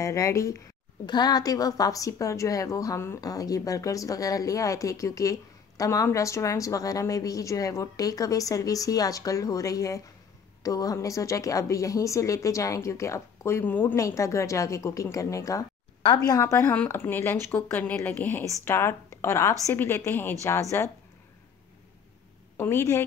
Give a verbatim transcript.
Ready. घर आते वक्त वापसी पर जो है वो हम ये बर्गर्स वगैरह ले आए थे, क्योंकि तमाम रेस्टोरेंट्स वगैरह में भी जो है वो टेक अवे सर्विस ही आजकल हो रही है। तो हमने सोचा कि अब यहीं से लेते जाएं, क्योंकि अब कोई मूड नहीं था घर जाके कुकिंग करने का। अब यहाँ पर हम अपने लंच कुक करने लगे हैं स्टार्ट, और आपसे भी लेते हैं इजाज़त। उम्मीद है